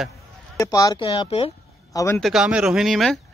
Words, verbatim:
ये पार्क है यहाँ पे अवंतिका में, रोहिणी में।